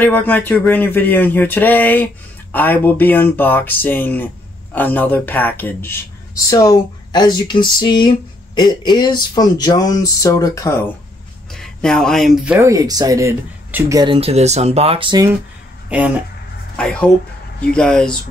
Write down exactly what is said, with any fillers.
Hey, welcome back to a brand new video, and here today I will be unboxing another package. So as you can see, it is from Jones Soda Co. Now I am very excited to get into this unboxing, and I hope you guys